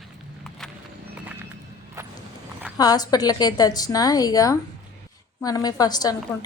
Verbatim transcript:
హాస్పిటల్కి అయితే వచ్చిన ఇక మనమే ఫస్ట్ అనుకుంటాం